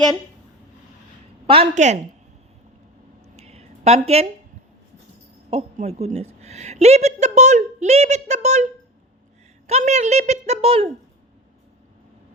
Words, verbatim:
Pumpkin. Pumpkin. Pumpkin. Oh my goodness. Leave it the ball. Leave it the ball. Come here, leave it the ball.